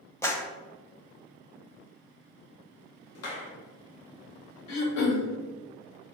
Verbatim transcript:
(no speech)